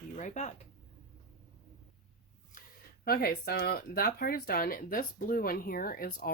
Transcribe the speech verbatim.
Be right back. Okay, so that part is done. This blue one here is